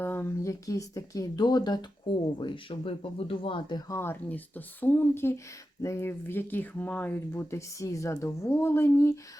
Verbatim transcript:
якийсь такий додатковий, щоб побудувати гарні стосунки, в яких мають бути всі задоволені.